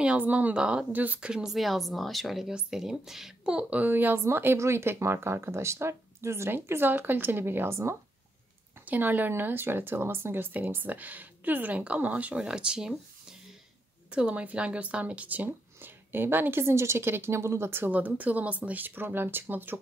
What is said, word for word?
Yazmam da düz kırmızı yazma. Şöyle göstereyim. Bu yazma Ebru İpek marka arkadaşlar. Düz renk. Güzel, kaliteli bir yazma. Kenarlarını şöyle tığlamasını göstereyim size. Düz renk ama şöyle açayım. Tığlamayı falan göstermek için. Ben iki zincir çekerek yine bunu da tığladım. Tığlamasında hiç problem çıkmadı. Çok